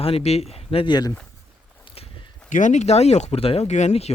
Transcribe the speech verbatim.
Hani bir ne diyelim. Güvenlik dahi yok burada ya. Güvenlik yok.